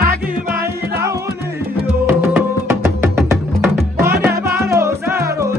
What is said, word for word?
(no speech)